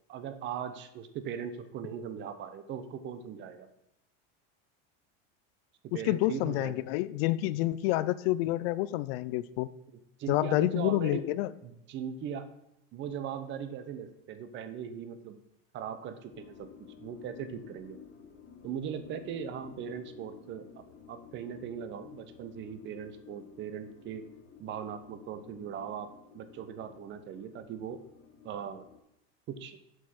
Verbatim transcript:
अगर आज उसके पेरेंट्स उसको नहीं समझा पा रहे तो उसको कौन समझाएगा? उसके उसके पेरेंट्स दोस्त ही समझाएंगे समझाएंगे। भाई, जिनकी जिनकी आदत से वो बिगड़ रहा है वो समझाएंगे उसको। जिनकी जवाबदारी आदत तो से वो लोग ऑलरेडी, लेंगे ना। जिनकी आ, वो जवाबदारी कैसे ले सकते हैं जो पहले ही मतलब खराब कर चुके हैं सब कुछ, वो कैसे ठीक करेंगे? तो मुझे लगता है कि हाँ, पेरेंट्स स्पोर्ट्स आप, आप कहीं ना कहीं लगाओ बचपन से ही। पेरेंट्स स्पोर्ट्स, पेरेंट्स के भावनात्मक तौर से जुड़ाव आप बच्चों के साथ होना चाहिए ताकि वो आ, कुछ